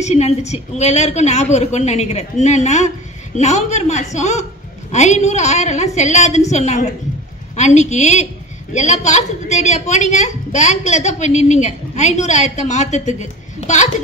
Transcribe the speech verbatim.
நடந்துச்சு. உங்க எல்லாருக்கும் ஞாபகம் இருக்கும்னு நினைக்கிறேன். என்னன்னா நவம்பர் மாசம் ஐநூறு ஆயிரம்லாம் செல்லாதுன்னு சொன்னாங்க. அன்னைக்கு எல்லாம் பாசத்தை தேடியா போனீங்க? பேங்க்ல தான் போய் நின்னீங்க ஐநூறு ஆயிரத்தை மாத்தத்துக்கு. பாச